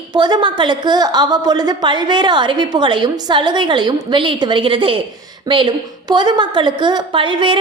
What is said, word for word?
பொதுமக்களுக்கு அவ்வப்பொழுது பல்வேறு அறிவிப்புகளையும் சலுகைகளையும் வெளியிட்டு வருகிறது. மேலும் பொதுமக்களுக்கு பல்வேறு